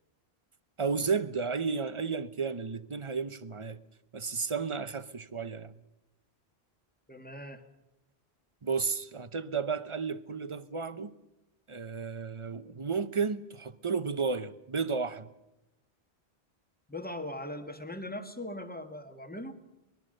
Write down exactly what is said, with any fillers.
او زبده، اي ايا كان الاتنين هيمشوا معاك، بس السمنه اخف شويه يعني. تمام. بص هتبدا بقى تقلب كل ده في بعضه. آه وممكن تحط له بيضايه، بيضه واحده. بضعه على البشاميل نفسه وانا بقى بقى بعمله.